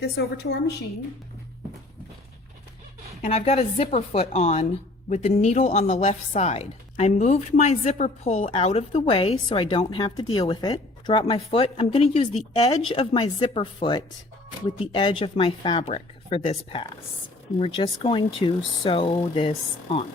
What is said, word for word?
this over to our machine. And I've got a zipper foot on with the needle on the left side. I moved my zipper pull out of the way so I don't have to deal with it. Drop my foot. I'm going to use the edge of my zipper foot with the edge of my fabric for this pass. And we're just going to sew this on.